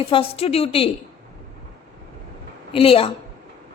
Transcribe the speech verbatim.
First duty இல்லையா?